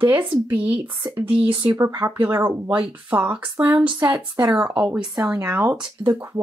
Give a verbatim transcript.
This beats the super popular White Fox lounge sets that are always selling out. The